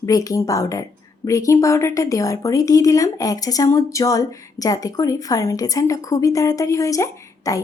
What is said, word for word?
Baking powder. Baking পাউডারটা দেওয়ার পরেই দিয়ে দিলাম এক চা চামচ জল, যাতে করে ফার্মেন্টেশনটা খুবই তাড়াতাড়ি হয়ে যায়। তাই